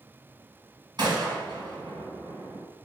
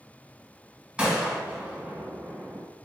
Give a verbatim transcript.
(no speech)